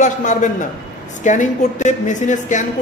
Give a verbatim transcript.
মারবেন না, স্ক্যানিং করতে মেশিনে স্ক্যান